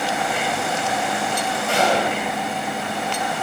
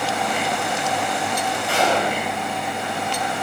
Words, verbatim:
(no speech)